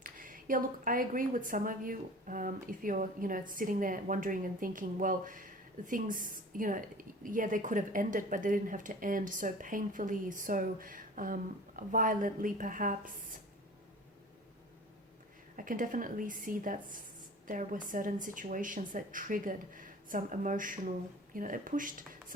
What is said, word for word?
Yeah, look, I agree with some of you. Um, if you're, you know, sitting there wondering and thinking, well, things, you know, yeah, they could have ended, but they didn't have to end so painfully, so um, violently, perhaps. I can definitely see that there were certain situations that triggered some emotional, you know, it pushed